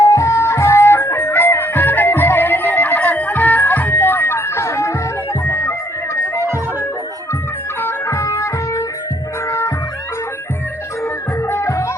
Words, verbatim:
(no speech)